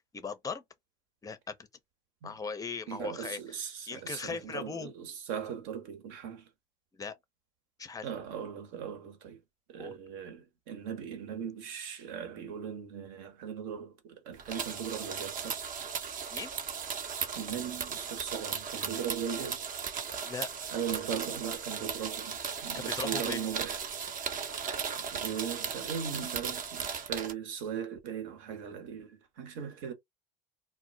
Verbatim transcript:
يبقى الضرب؟ لا ابدا. ما هو ايه، ما لا هو بس خايف. بس يمكن ساعة خايف من ابوه. الضرب، ساعة الضرب يكون حل. لا مش حل. آه، أقول لك أقول لك طيب. قول. آه، النبي النبي مش آه، بيقول إن آه، حاجة نضرب الكلمة تضرب الوجه صح؟ مين؟ النبي عليه السلام كان بيضرب الوجه. لا. أيوة طبعا، لا كان بيضرب كان بيضربه بيضرب بايه؟ الموجة. تقريبا مش عارف في السواق باين أو حاجة، لا دي حاجة شبه كده.